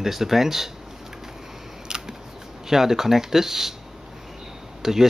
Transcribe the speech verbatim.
There's the vents. Here are the connectors, the U